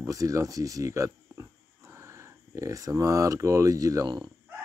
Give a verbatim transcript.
Bus silang sisikat. Eh, sa mga archaeology lang,